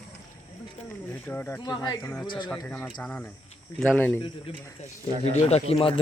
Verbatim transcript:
ভিডিওটা কি মাধ্যমে হচ্ছে সঠিক আমার জানা নেই জানা নেই ভিডিওটা কি মাধ্যমে